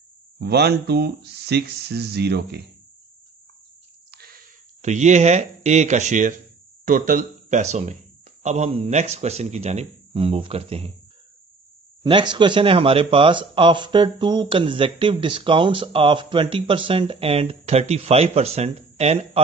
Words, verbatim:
One two six zero के। तो ये है ए का शेयर टोटल पैसों में। अब हम नेक्स्ट क्वेश्चन की जानिब मूव करते हैं। नेक्स्ट क्वेश्चन है हमारे पास, after two consecutive discounts of twenty percent and thirty five percent N